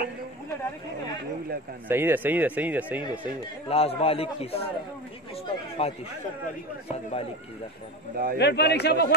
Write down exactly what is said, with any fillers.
सही है सही है सही है सही है सही है लास्ट बाल इक्कीस पातिश सात बाल इक्कीस